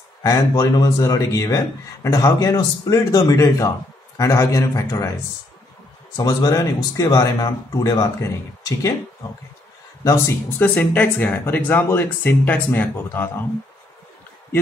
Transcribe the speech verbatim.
and polynomials are already given, and how can you split the middle term and how can you factorize. समझ पा रहे हो नहीं, उसके बारे में हम टुडे बात करेंगे, ठीक है. ओके, नाउ सी उसका सिंटैक्स क्या है. फॉर एग्जांपल एक सिंटैक्स मैं आपको बताता हूँ.